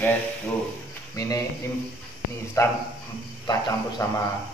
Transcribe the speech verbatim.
Guys, tuh mini ini, ini instan tak campur sama